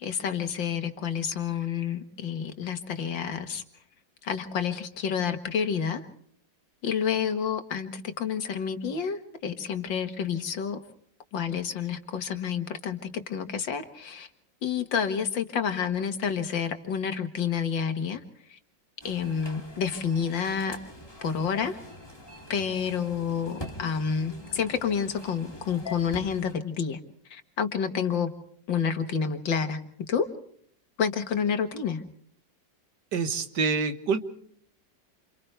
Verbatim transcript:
establecer cuáles son eh, las tareas a las cuales les quiero dar prioridad. Y luego, antes de comenzar mi día, eh, siempre reviso cuáles son las cosas más importantes que tengo que hacer. Y todavía estoy trabajando en establecer una rutina diaria em, definida por hora, pero am, siempre comienzo con, con, con una agenda del día, aunque no tengo una rutina muy clara. ¿Y tú? ¿Cuentas con una rutina? Este,